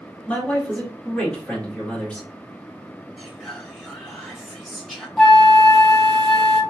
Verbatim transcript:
My wife was a great friend of your mother's.